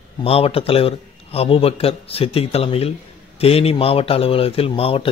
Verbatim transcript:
மாவட்ட தலைவர் அபூபக்கர் சித்திக் தலைமையில் தேனி மாவட்ட அலுவலகத்தில் மாவட்ட